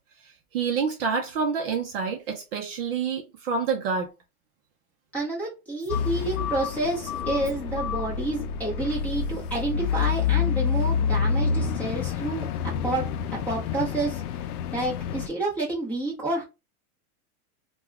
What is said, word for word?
Healing starts from the inside, especially from the gut. Another key healing process is the body's ability to identify and remove damaged cells through apop- apoptosis. Like instead of letting weak or